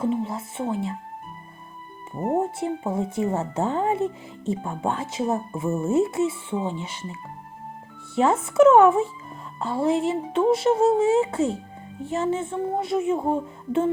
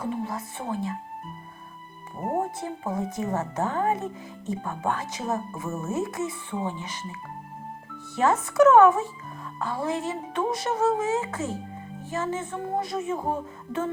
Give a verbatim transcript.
крикнула Соня. Потім полетіла далі і побачила великий соняшник. Яскравий, але він дуже великий. Я не зможу його донести.